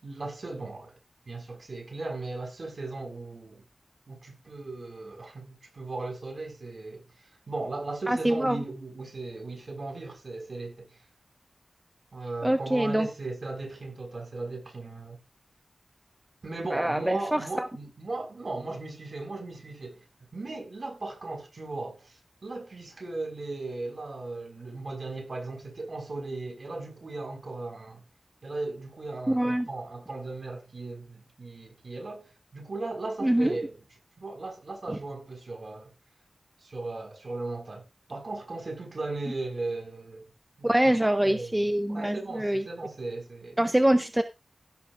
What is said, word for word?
La seule, bon, bien sûr que c'est clair, mais la seule saison où, où tu peux, tu peux voir le soleil, c'est... Bon, la, la seule Ah, c'est saison où il, bon. où, où c'est, où il fait bon vivre, c'est c'est l'été. Euh, Ok, pendant l'année, donc, c'est c'est la déprime totale, c'est la déprime. euh. Mais bon, bah, belle moi, force, moi, hein. moi, non, moi je m'y suis fait, moi je m'y suis fait. Mais là, par contre, tu vois, là, puisque les, là, le mois dernier, par exemple, c'était ensoleillé, et là, du coup, il y a encore un, et là, du coup, il y a un, un Ouais. temps, un temps de merde qui est, qui, qui est là. Du coup, là, là, ça Mhm. fait, tu, tu vois, là, là, ça joue un peu sur, euh, sur, euh, sur le mental. Par contre, quand c'est toute l'année, euh, Ouais, du genre, il coup, fait, il ouais, c'est bon, c'est c'est il bon, fait- c'est, c'est, genre, c'est bon, tu te,